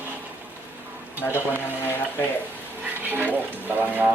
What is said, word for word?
น่าจะควรทำยังไงครับเป้โอ้กำลัง